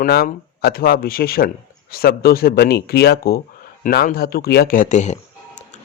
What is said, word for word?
नाम अथवा विशेषण शब्दों से बनी क्रिया को नाम धातु क्रिया कहते हैं।